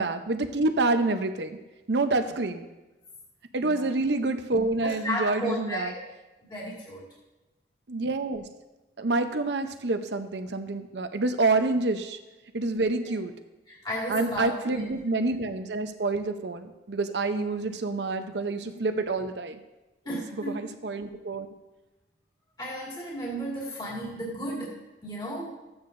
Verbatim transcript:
back with the keypad and everything. No touchscreen. It was a really good phone. I Was that enjoyed phone using it. right? Very cute. Yes. Micromax flip something, something. Uh, it was orangish. It was very cute. I was And I about flipped to. it many times and I spoiled the phone because I used it so much because I used to flip it all the time. So I spoiled the phone. I also remember the funny, the good, you know,